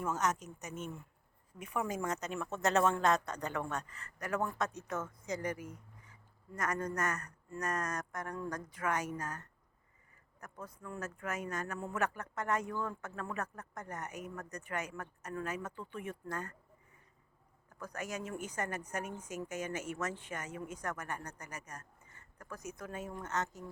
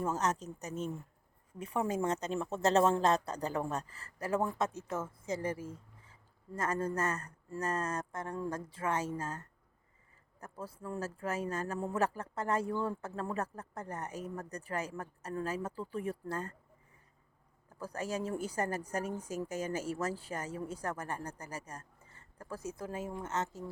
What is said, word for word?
ang aking tanim. Before may mga tanim ako, dalawang lata, dalawang ba, dalawang pat ito, celery, na ano na, na parang nag-dry na. Tapos nung nag-dry na, namumulaklak pala yun. Pag namulaklak pala, ay magda-dry, mag, ano na, matutuyot na. Tapos ayan yung isa nagsalingsing, kaya naiwan siya. Yung isa wala na talaga. Tapos ito na yung aking